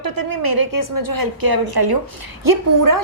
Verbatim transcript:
doctor Tanvi मेरे case में जो हेल्प किया आई विल टेल यू, ये पूरा